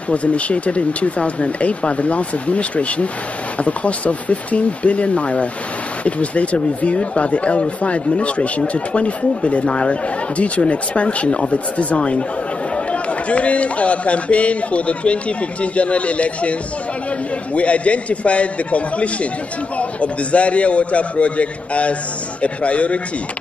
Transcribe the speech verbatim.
was initiated in two thousand eight by the last administration at the cost of fifteen billion naira. It was later reviewed by the El Rufai administration to twenty-four billion naira due to an expansion of its design. During our campaign for the twenty fifteen general elections, we identified the completion of the Zaria Water Project as a priority.